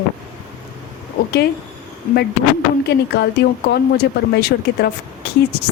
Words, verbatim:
okay, मैं ढूंढ ढूंढ के निकालती हूँ कौन मुझे परमेश्वर की तरफ खींच